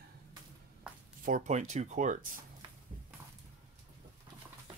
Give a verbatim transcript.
four point two quarts.